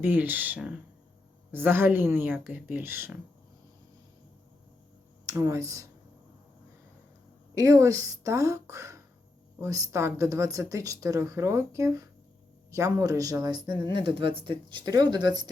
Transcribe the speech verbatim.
Більше. Взагалі ніяких більше. Ось. І ось так, ось так, до двадцяти чотирьох років я мурижилась. Не до двадцяти чотирьох, до двадцяти